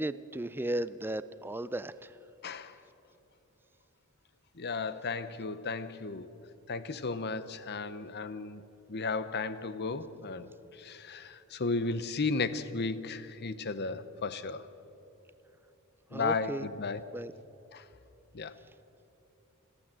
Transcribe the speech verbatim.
Did to hear that all that. Yeah, thank you, thank you, thank you so much, and and we have time to go, and so we will see next week each other for sure. Bye, Okay, goodbye. bye. Yeah.